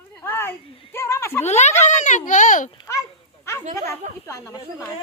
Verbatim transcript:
কেউ আমার সাথে গো